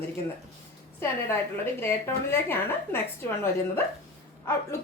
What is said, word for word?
Standard ആയിട്ടുള്ളൊരു grey ടോണിലേക്കാണ് next one വരുന്നത്.